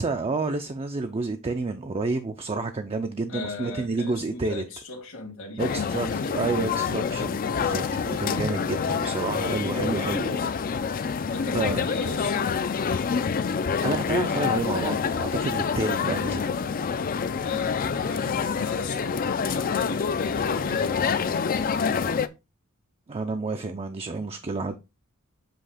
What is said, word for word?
لسه اه لسه منزل الجزء التاني من قريب، وبصراحة كان جامد جدا، وسمعت ان ليه آه جزء اسمه ذا تالت. اكستراكشن تقريبا او حاجه اكستراكت كده. ايوه اكستراكشن، كان جامد جدا بصراحة، حلو حلو حلو. التراك ده ملوش صوت. انا حاجة حاجة عليه مع بعض، اعتقد التالت بقى نزل. انا موافق، ما عنديش اي مشكلة.